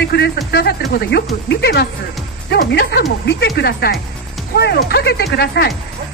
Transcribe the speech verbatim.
くださってることよく見てます。でも皆さんも見てください。声をかけてください。